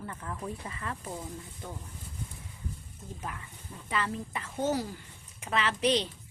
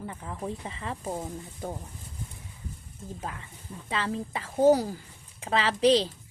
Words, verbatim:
nakahoy kahapon. Ito. Diba? Ang daming tahong. Grabe.